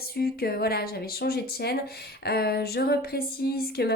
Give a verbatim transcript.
su que voilà, j'avais changé de chaîne. Euh, je reprécise que ma